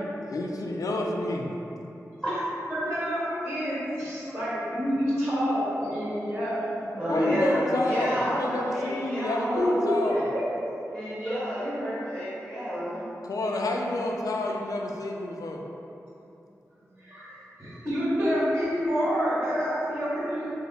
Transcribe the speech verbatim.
He knows me. Look is like really tall. Yeah. Uh, I'm yeah. Tall. Yeah. I never seen you. Yeah. I'm not tall. Yeah, you perfect. Yeah. Corner, how you know I'm tall? You never seen me before. You tell me you are. I see your picture.